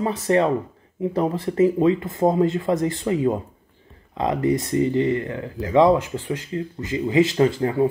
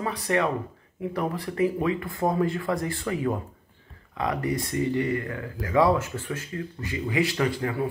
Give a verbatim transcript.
Marcelo, então você tem oito formas de fazer isso aí, ó. A, B, C, D, é legal, as pessoas que, o restante, né, não